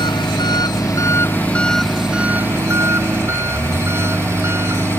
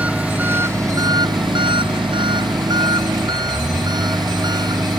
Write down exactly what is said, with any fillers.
(no speech)